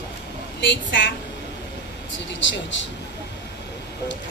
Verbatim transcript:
later to the church.